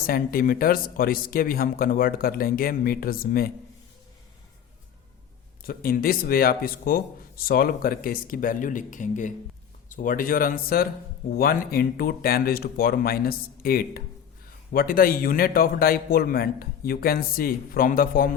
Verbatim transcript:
Centimetres और इसके भी हम कन्वर्ट कर लेंगे मीटर्स में। तो इन दिस वे आप इसको सॉल्व करके इसकी वैल्यू लिखेंगे। So what is your answer? One into ten raise to power minus eight. What is the unit of dipole moment? You can see from the form